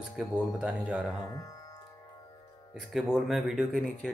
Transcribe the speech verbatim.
इसके बोल बताने जा रहा हूँ। इसके बोल मैं वीडियो के नीचे